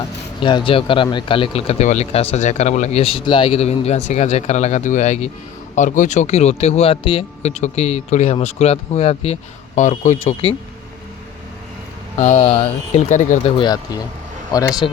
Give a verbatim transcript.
यहाँ जयकारा मेरे काले कलकत्ते वाले का ऐसा जयकारा बोला। ये शीतला आएगी तो विंध्यवासिनी का जयकारा लगाते हुए आएगी। और कोई चौकी रोते हुए आती है, कोई चौकी थोड़ी है मुस्कुराते हुए आती है, और कोई चौकी किलकारी करते हुए आती है। और ऐसे